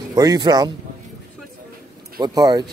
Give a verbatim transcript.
Where are you from? Switzerland. What part?